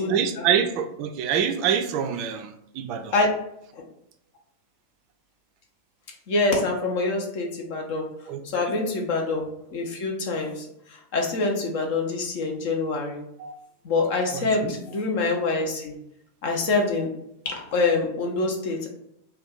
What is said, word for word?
Are you, are you from okay? Are you are you from um, Ibadan? I Yes, I'm from Oyo State, Ibadan. So I've been Okay. to Ibadan a few times. I still went to Ibadan this year in January. But I served Okay. during my N Y S C. I served in um, Ondo State.